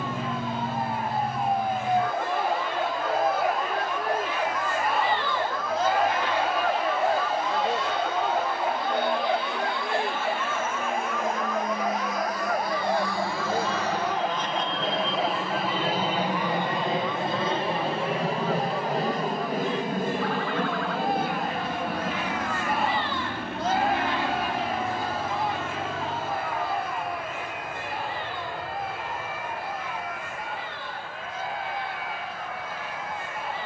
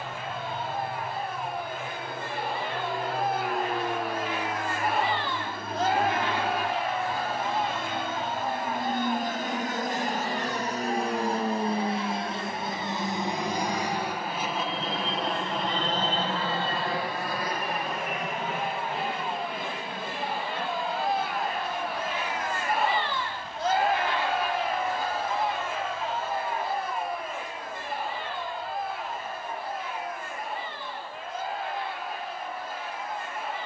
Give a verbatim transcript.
(no speech)